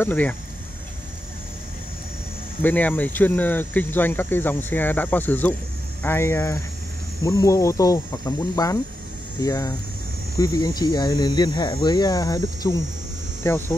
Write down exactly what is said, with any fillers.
rất là đẹp. Bên em thì chuyên kinh doanh các cái dòng xe đã qua sử dụng. Ai muốn mua ô tô hoặc là muốn bán thì quý vị anh chị liền liên hệ với Đức Trung theo số